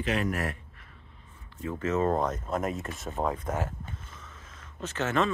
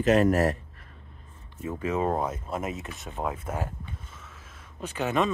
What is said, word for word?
Go in there. You'll be alright. I know you can survive that. What's going on?